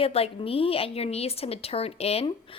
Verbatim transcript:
like me and your knees tend to turn in,